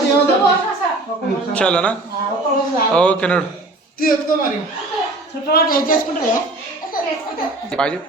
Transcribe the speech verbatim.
చాలానా? Okay నడు. Bye.